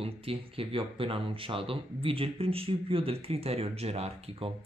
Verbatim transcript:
punti che vi ho appena annunciato, vige il principio del criterio gerarchico,